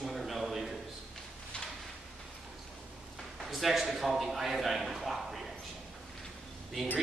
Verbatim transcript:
two hundred milliliters. This is actually called the iodine clock reaction. The ingredient